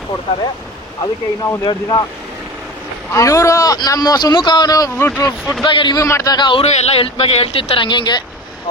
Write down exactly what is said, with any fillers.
ಕೊಡ್ತಾರೆ. ಅದಕ್ಕೆ ಇನ್ನೂ ಒಂದು ಎರಡು ದಿನ ಇವರು ನಮ್ಮ ಸುಮುಖ ಅವರು ಫುಡ್ ಬಗ್ಗೆ ರಿವ್ಯೂ ಮಾಡಿದಾಗ ಅವರು ಎಲ್ಲ ಹೆಲ್ತ್ ಬಗ್ಗೆ ಹೇಳ್ತಿರ್ತಾರೆ ಹಂಗೆ